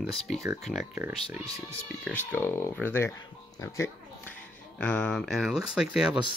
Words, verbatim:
the speaker connector. So you see the speakers go over there. Okay. Um, and it looks like they have a